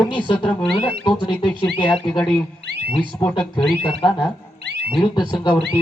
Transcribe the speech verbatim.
दोन्ही सत्र मिळून तोच नितेश शिर्के या ठिकाणी विस्फोटक खेळी करताना विरुद्ध संघावरती